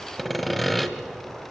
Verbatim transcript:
(no speech)